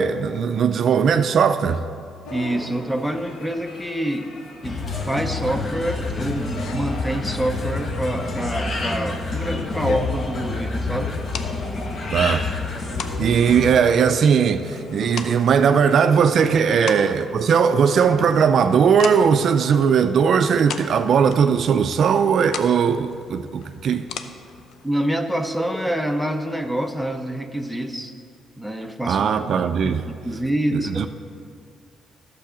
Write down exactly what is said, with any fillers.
No desenvolvimento de software? Isso, eu trabalho numa empresa que, que faz software ou mantém software para órgãos do governo, sabe? Tá. E, é, e assim, e, mas na verdade você, que, é, você, você é um programador ou você é um desenvolvedor, você abola toda a solução ou, ou, ou que... Na minha atuação é análise de negócio, análise de requisitos, né? Eu faço ah, tá, requisitos.